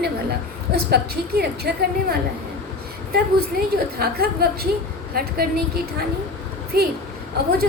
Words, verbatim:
वाला, उस पक्षी की रक्षा करने वाला है। तब उसने जो था खग पक्षी हट करने की ठानी। फिर अब वो जो